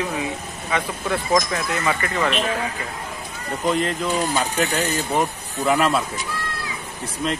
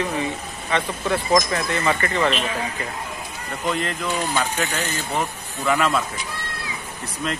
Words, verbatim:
आज तो पूरा स्पॉट पे है, ये मार्केट के बारे में बताएं क्या? देखो, ये जो मार्केट है ये बहुत पुराना मार्केट है। इसमें